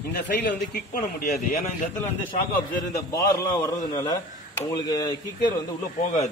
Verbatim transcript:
இந்த சைடுல வந்து கிக் பண்ண முடியாது. ஏன்னா இந்த இடத்துல வந்து ஷாக் அப்சர்வர் இந்த பார்லாம் வர்றதுனால உங்களுக்கு கிக்கர் வந்து உள்ள போகாது.